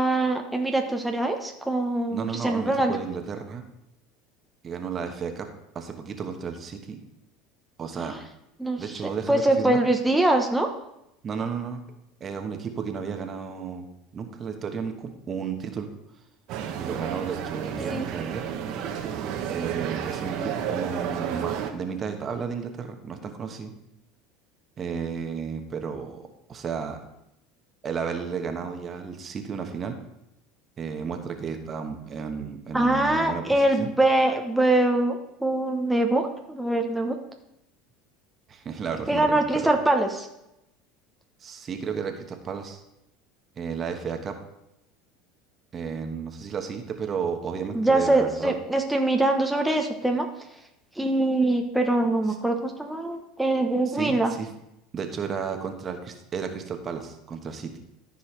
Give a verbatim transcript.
a Emiratos Árabes No, con no, no, Cristiano mi equipo de Ronaldo. Inglaterra, que ganó la F A Cup hace poquito contra el City. O sea, No de hecho, sé, déjame pues se fue confirmar. Luis Díaz, ¿no? No, no, no, no. Era un equipo que no había ganado nunca en la historia un, cu- un título. Y lo ganó, de hecho, en Sí. Inglaterra. Eh, es un equipo como más de mitad de tabla de Inglaterra, no es tan conocido. Eh, pero, o sea, el haberle ganado ya al City una final eh, muestra que está en, en una Ah, buena el posición. Be Bernabéu, Bernabéu, La verdad que no ganó al recuerdo, Crystal pero Palace. sí creo que era Crystal Palace, eh, la F A Cup. Eh, no sé si la seguiste, pero Ya obviamente sé, estoy, ganó. estoy mirando sobre ese tema, y, pero no me acuerdo cómo se llama. El Sí, Vila. sí. De hecho, era contra el Crist- era Crystal Palace, contra City.